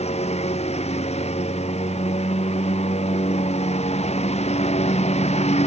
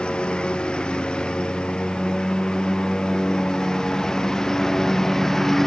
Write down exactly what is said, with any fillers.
(no speech)